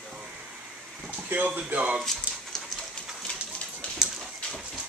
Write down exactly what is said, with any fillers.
Kill the dog.